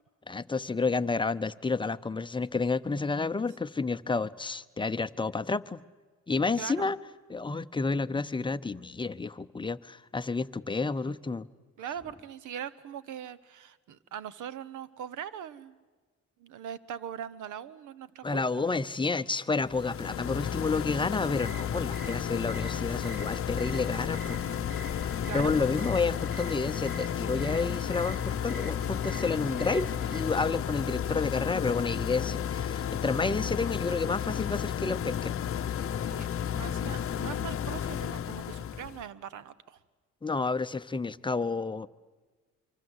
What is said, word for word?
Ah, entonces yo creo que anda grabando al tiro todas las conversaciones que tengáis con esa cagada de profe, porque al fin y al cabo ch, te va a tirar todo para atrás, pues. Y más Claro, encima, oh, es que doy la clase gratis. Mira, viejo culiao, hace bien tu pega por último. claro, porque ni siquiera como que a nosotros nos cobraron. Le está cobrando a la U no nuestra A la cuota. U más encima, ch, fuera poca plata por último lo que gana, pero no, por las clases de la universidad son igual terrible caras, pues. Pero por Claro. lo mismo vayan juntando evidencias del tiro ya y se la van juntando, pues, júntensela en un drive y hablan con el director de carrera, pero con evidencia. Mientras más evidencia tenga, yo creo que más fácil va a ser que la pesquen. Sí, más encima, no es mal profe, pero como que sus pruebas nos embarran a todos. No, ahora si al fin y al cabo